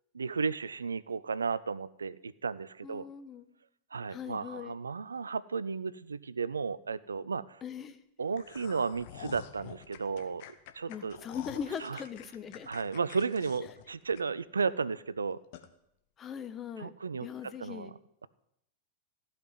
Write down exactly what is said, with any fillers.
リフレッシュしに行こうかなと思って行ったんですけうど、んうん。はい、まあ、はいはい。まあ、ハプニング続きでもう、えっと、まあ、大きいのはみっつだったんですけど、ちょっもう、と、そんなにあったんですね。はい、まあ、それ以外にもちっちゃいのはいっぱいあったんですけど、はいはい。特に大きいや、かったのは、ぜひあ